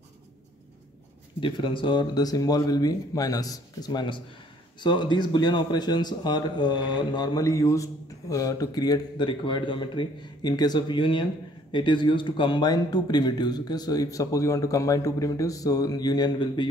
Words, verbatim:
difference, or the symbol will be minus. It's minus. So these Boolean operations are uh, normally used uh, to create the required geometry. In case of union, it is used to combine two primitives. Okay, so if suppose you want to combine two primitives, so union will be